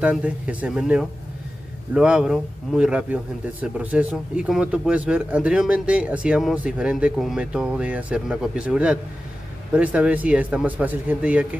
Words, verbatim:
bastante G C Meneo. Lo abro muy rápido, gente, este proceso. Y como tú puedes ver, anteriormente hacíamos diferente con un método de hacer una copia de seguridad, pero esta vez sí ya está más fácil, gente, ya que